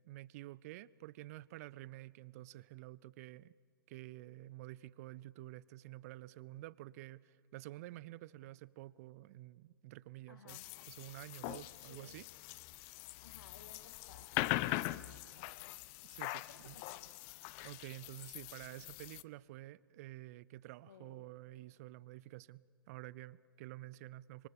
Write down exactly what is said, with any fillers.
me equivoqué porque no es para el remake entonces el auto que, que modificó el youtuber este, sino para la segunda, porque la segunda imagino que salió hace poco, en, entre comillas, Ajá. hace un año, dos, algo así. Ajá, el año pasado. Sí, sí. Ok, entonces sí, para esa película fue eh, que trabajó e hizo la modificación. Ahora que, que lo mencionas, no fue